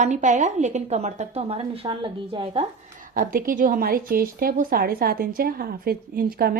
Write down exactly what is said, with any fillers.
नहीं पाएगा, लेकिन कमर तक तो हमारा निशान लग ही जाएगा। अब देखिए जो हमारी चेस्ट है वो साढ़े सात इंच है, हाफ इंच का मैं